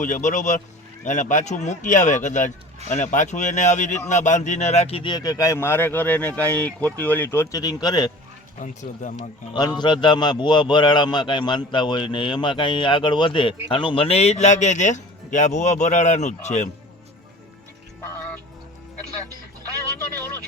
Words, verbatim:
છે બરોબર, અને પાછું મૂકી આવે કદાચ અને પાછું એને આવી રીતના બાંધીને રાખી દે કે કાંઈ મારે કરે ને કાંઈ ખોટી ઓલી ટોર્ચરિંગ કરે, અંધશ્રદ્ધામાં અંધશ્રદ્ધામાં ભૂવા ભરાડામાં કાંઈ માનતા હોય ને એમાં કાંઈ આગળ વધે. આનું મને એ જ લાગે છે કે આ ભૂવા ભરાડાનું જ છે એમ.